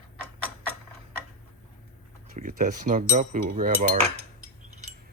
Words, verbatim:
So we get that snugged up, we will grab our